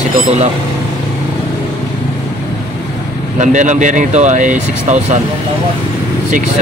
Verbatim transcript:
Itutulak. Number ng bearing ito ay six thousand. six